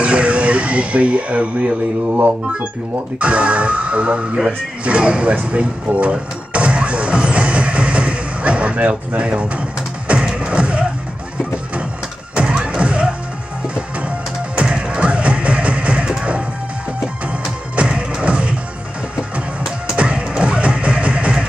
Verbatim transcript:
really would be a really long flipping, what they call it, a long U S B, U S B port. Or male to male.